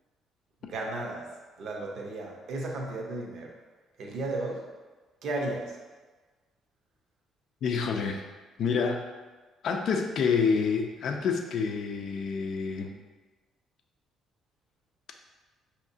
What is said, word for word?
ganaras la lotería, esa cantidad de dinero, el día de hoy, ¿qué harías? Híjole, mira, antes que, antes que,